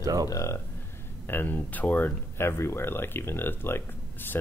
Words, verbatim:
and, uh, and toured everywhere, like even at, like